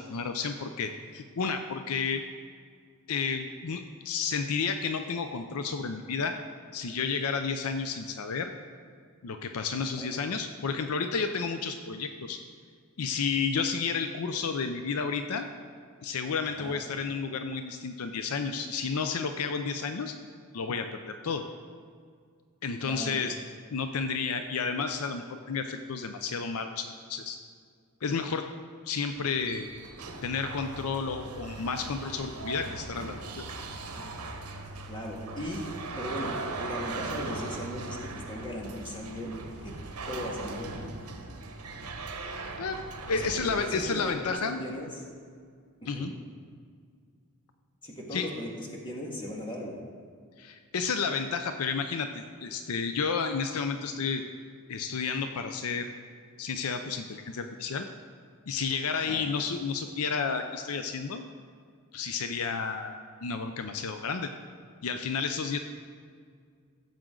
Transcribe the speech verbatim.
primera opción porque, una, porque eh, sentiría que no tengo control sobre mi vida si yo llegara a diez años sin saber lo que pasó en esos diez años. Por ejemplo, ahorita yo tengo muchos proyectos y si yo siguiera el curso de mi vida ahorita, seguramente voy a estar en un lugar muy distinto en diez años. Y si no sé lo que hago en diez años, lo voy a perder todo. Entonces, no tendría, y además a lo mejor tenga efectos demasiado malos. Entonces, es mejor siempre tener control o, o más control sobre tu vida que estar andando. Claro, y, pero bueno, la ventaja de los diez años es que te están garantizando todo vas a ver. Esa es la, esa es la ventaja. Tienes, uh-huh. Sí, que todos sí. los proyectos que tienes se van a dar. Esa es la ventaja, pero imagínate, este, yo en este momento estoy estudiando para hacer ciencia de datos e inteligencia artificial, y si llegara ahí y no, su, no supiera qué estoy haciendo, pues sí sería una bronca demasiado grande. Y al final esos diez...